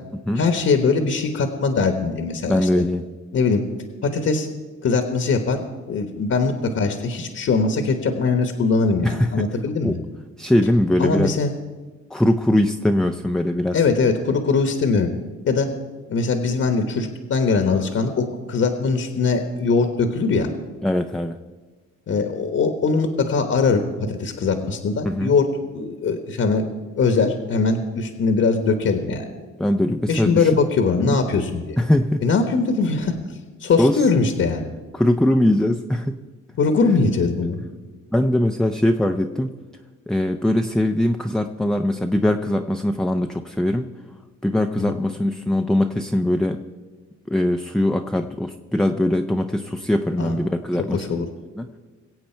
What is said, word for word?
Hı hı. Her şeye böyle bir şey katma derdindeyim mesela. Ben de İşte öyleyim. ne bileyim patates kızartması yapar. Ee, Ben mutlaka işte hiçbir şey olmasa ketçap mayonez kullanırım yani. Anlatabildim O mi? şey değil mi, böyle Ama biraz mesela kuru kuru istemiyorsun, böyle biraz. evet evet kuru kuru istemiyorum. Ya da mesela bizim hani çocukluktan gelen alışkanlık o kızartmanın üstüne yoğurt dökülür ya. Evet abi. E, o, onu mutlaka ararım patates kızartmasında Hı da. hı. Yoğurt e, hemen özer hemen üstüne biraz dökerim yani. Ben de öyle. Mesela Eşim böyle düşün. bakıyor bana ne yapıyorsun diye. E ne yapayım dedim ya. Sos Sosluyorum işte yani. kuru kuru mu yiyeceğiz? Kuru kuru mu yiyeceğiz bunu? Ben de mesela şey fark ettim. Ee, böyle sevdiğim kızartmalar, mesela biber kızartmasını falan da çok severim. Biber Hı hı. kızartmasının üstüne o domatesin böyle e, suyu akar. O, biraz böyle domates sosu yaparım ben Ha, biber çok hoş kızartmasının olur. üstüne.